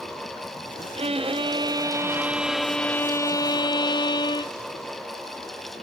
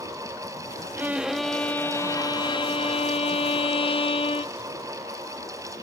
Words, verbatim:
(no speech)